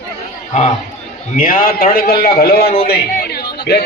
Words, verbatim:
હા, ન્યા ત્રણ કલાક હલવાનું નહીં.